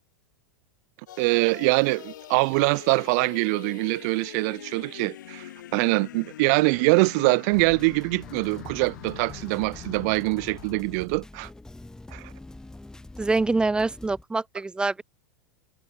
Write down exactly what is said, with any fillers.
Ee, yani ambulanslar falan geliyordu. Millet öyle şeyler içiyordu ki. Aynen. Yani yarısı zaten geldiği gibi gitmiyordu. Kucakta, takside, makside baygın bir şekilde gidiyordu. Zenginlerin arasında okumak da güzel bir